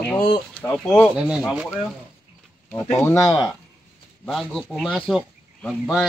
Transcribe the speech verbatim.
Opo. Tao po. Mabuk na yun. O, pauna, bago pumasok, magbayad.